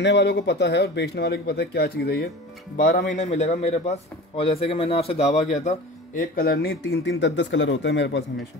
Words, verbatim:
लेने वालों को पता है और बेचने वालों को पता है क्या चीज़ है ये। बारह महीने मिलेगा मेरे पास। और जैसे कि मैंने आपसे दावा किया था, एक कलर नहीं तीन तीन दस दस कलर होते हैं मेरे पास हमेशा।